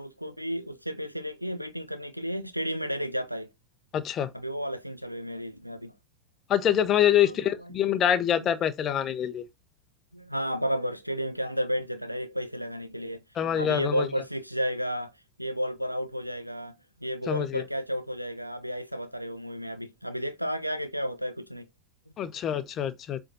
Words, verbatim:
उसको भी उससे पैसे लेके बैटिंग करने के लिए स्टेडियम में डायरेक्ट जाता है। अच्छा। अभी वो वाला सीन चल रहा है मैरिज में अभी। अच्छा, अच्छा समझ गया, जो स्टेडियम में डायरेक्ट जाता है पैसे लगाने के लिए। हाँ बराबर, स्टेडियम के अंदर बैठ जाता है डायरेक्ट पैसे लगाने के लिए। समझ गया, ये समझ बॉल पर गया, सिक्स जाएगा, ये बॉल पर आउट हो जाएगा, ये बॉल समझ गया। पर कैच आउट हो जाएगा। अभी ऐसा बता रहे हो मूवी में। अभी अभी देखता आगे आगे क्या होता है, कुछ नहीं। अच्छा, अच्छा, अच्छा।